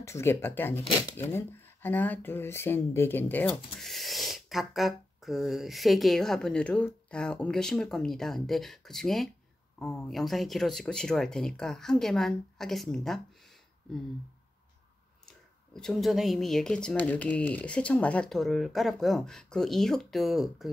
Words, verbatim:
두 개밖에 아니고 얘는 하나, 둘, 셋, 네 개인데요. 각각 그 세 개의 화분으로 다 옮겨 심을 겁니다. 근데 그 중에 어, 영상이 길어지고 지루할 테니까 한 개만 하겠습니다. 음. 좀 전에 이미 얘기했지만 여기 세척 마사토를 깔았고요. 그 이 흙도 그